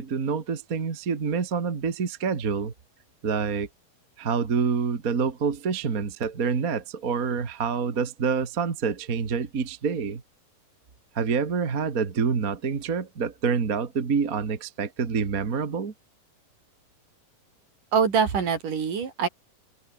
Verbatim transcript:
to notice things you'd miss on a busy schedule, like how do the local fishermen set their nets or how does the sunset change e- each day? Have you ever had a do nothing trip that turned out to be unexpectedly memorable? Oh, definitely.